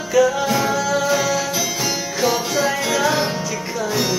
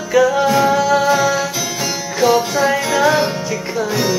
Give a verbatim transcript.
กันขอบใจนะที่เคย